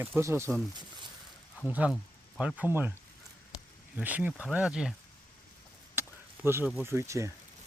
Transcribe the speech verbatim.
버섯은 항상 발품을 열심히 팔아야지 버섯 볼 수 있지.